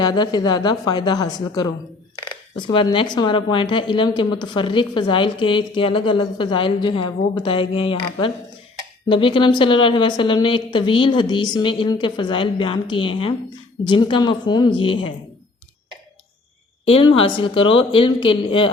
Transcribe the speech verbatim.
ज़्यादा से ज़्यादा फ़ायदा हासिल करो। उसके बाद नेक्स्ट हमारा पॉइंट है इल्म के मुतफर्रिक फ़ज़ाइल के इसके अलग अलग फ़ज़ाइल जो हैं वो बताए गए हैं। यहाँ पर नबी करम सल्लल्लाहु अलैहि वसल्लम ने एक तवील हदीस में इल्म के फ़ज़ाइल बयान किए हैं जिनका मफ़हूम ये है, इल्म हासिल करो, इल्म के